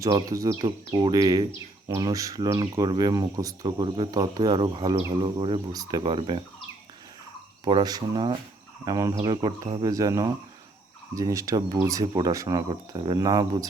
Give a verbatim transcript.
যত যত পড়ে অনুশীলন করবে, মুখস্থ করবে, ততই আরও ভালো ভালো করে বুঝতে পারবে। পড়াশোনা এমনভাবে করতে হবে যেন জিনিসটা বুঝে পড়াশোনা করতে হবে, না বুঝে